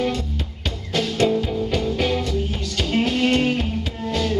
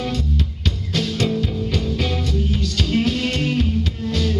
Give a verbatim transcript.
Please keep